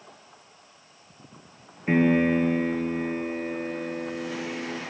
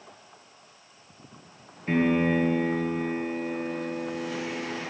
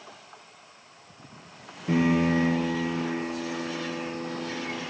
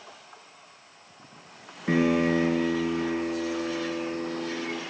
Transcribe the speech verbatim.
(no speech)